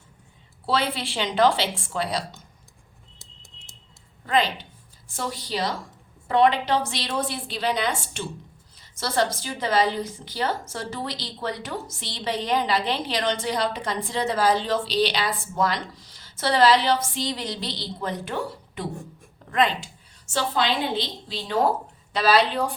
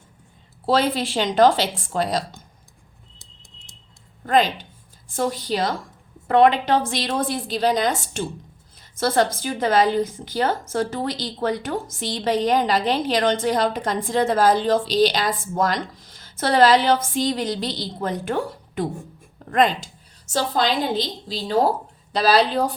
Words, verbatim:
coefficient of x square. Right. So here product of zeros is given as two. So substitute the values here. So two equal to c by a, and again here also you have to consider the value of a as one. So the value of c will be equal to two. Right. So finally we know the value of